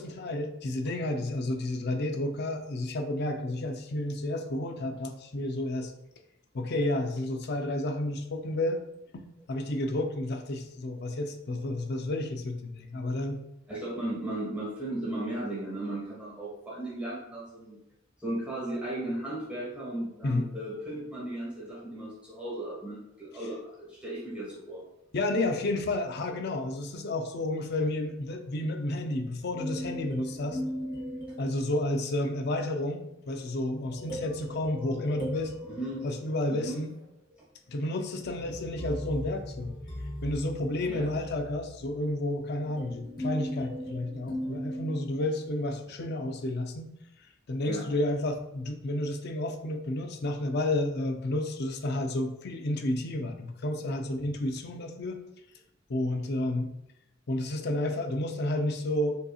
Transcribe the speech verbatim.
Teil, diese Dinger, diese, also diese drei D-Drucker, also ich habe gemerkt, also ich, als ich mir den zuerst geholt habe, dachte ich mir so erst, okay, ja, es sind so zwei, drei Sachen, die ich drucken will. Habe ich die gedruckt und dachte ich so, was jetzt, was, was, was will ich jetzt mit dem Ding? Aber dann. Ich glaube, man, man, man findet immer mehr Dinge, ne? Man kann dann auch, vor allen Dingen lernt man so, so einen quasi eigenen Handwerker und dann mhm. äh, findet man die ganzen Sachen, die man so zu Hause hat. Ne? Also stelle ich mich jetzt so vor. Ja, nee, auf jeden Fall, ha, genau. Also es ist auch so ungefähr wie, wie mit dem Handy. Bevor du das Handy benutzt hast, also so als ähm, Erweiterung, weißt du, so aufs Internet zu kommen, wo auch immer du bist, mhm. hast du überall Wissen. Du benutzt es dann letztendlich als so ein Werkzeug. Wenn du so Probleme im Alltag hast, so irgendwo, keine Ahnung, so Kleinigkeiten vielleicht auch, oder einfach nur so, du willst irgendwas schöner aussehen lassen, dann denkst ja. du dir einfach, du, wenn du das Ding oft genug benutzt, nach einer Weile äh, benutzt du das dann halt so viel intuitiver. Du bekommst dann halt so eine Intuition dafür und, ähm, und es ist dann einfach, du musst dann halt nicht so